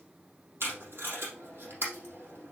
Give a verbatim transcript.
(no speech)